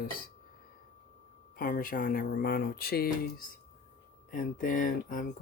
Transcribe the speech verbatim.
Parmesan and Romano cheese, and then I'm